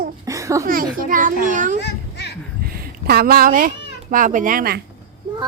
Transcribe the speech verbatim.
ถามเบาเลยเบาเป็นยังน่ะ